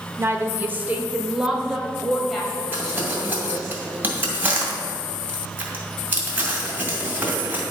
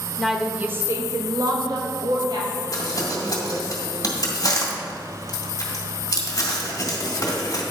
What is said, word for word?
Neither the estate in London or Africa.